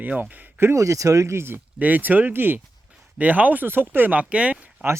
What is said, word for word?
그리고 이제 절기지. 내 절기, 내 하우스 속도에 맞게